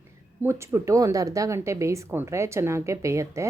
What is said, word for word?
ಮುಚ್ಚಿಬಿಟ್ಟು ಒಂದು ಅರ್ಧ ಗಂಟೆ ಬೇಯಿಸ್ಕೊಂಡ್ರೆ ಚೆನ್ನಾಗೇ ಬೇಯುತ್ತೆ.